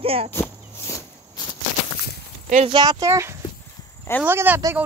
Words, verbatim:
Yeah. It is out there. And look at that big old